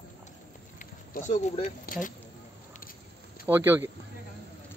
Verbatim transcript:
பசு கூப்பிடு. Okay okay.